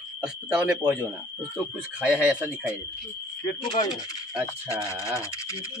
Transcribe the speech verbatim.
अस्पताल में पहुंचो ना, उसको कुछ खाया है ऐसा दिखाई देता। अच्छा